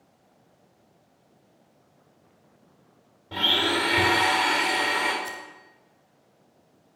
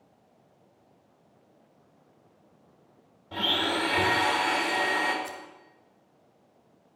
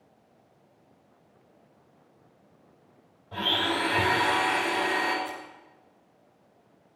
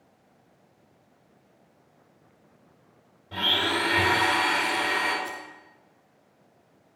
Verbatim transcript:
(no speech)